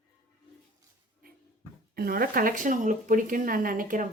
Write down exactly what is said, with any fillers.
என்னோட கலெக்ஷன் உங்களுக்கு பிடிக்கும்னு நான் நினைக்கிறேன்.